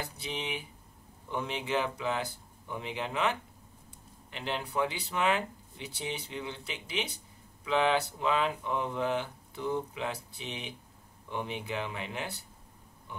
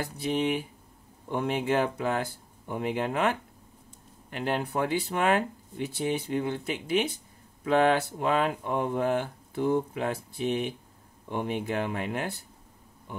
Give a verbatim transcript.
J omega plus omega naught. And then for this one, which is we will take this plus one over two plus J omega minus